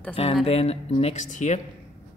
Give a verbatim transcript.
Doesn't and matter. Then next here